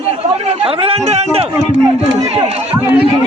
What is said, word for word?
രണ്ട് രണ്ട്